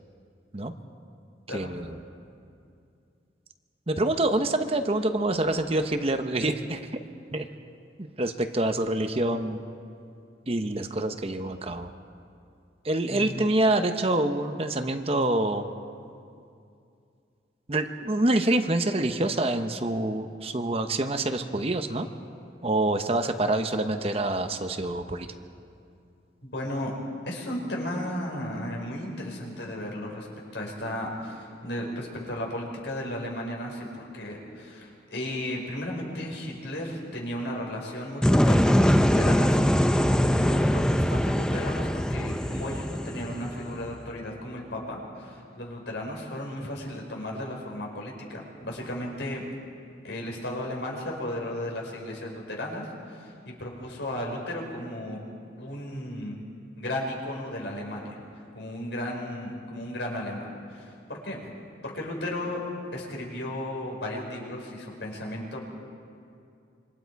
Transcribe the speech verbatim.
¿no? Que me pregunto, honestamente me pregunto cómo se habrá sentido Hitler respecto a su religión y las cosas que llevó a cabo. Él, él tenía, de hecho, un pensamiento, re- una ligera influencia religiosa en su, su acción hacia los judíos, ¿no? O estaba separado y solamente era sociopolítico. Bueno, es un tema eh, muy interesante de verlo respecto a esta, de, respecto a la política de la Alemania nazi, porque eh, primeramente Hitler tenía una relación muy fuerte con la Federación y estos luteranos, que como ellos no tenían una figura de autoridad como el Papa, los luteranos fueron muy fácil de tomar de la forma política. Básicamente, el Estado alemán se apoderó de las iglesias luteranas y propuso a Lutero como un gran icono de la Alemania, como un gran, como un gran alemán. ¿Por qué? Porque Lutero escribió varios libros y su pensamiento